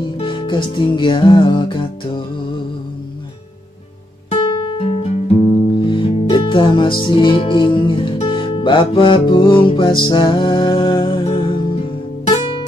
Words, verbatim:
kas tinggal katon. Beta masih ingat Bapa pung pasang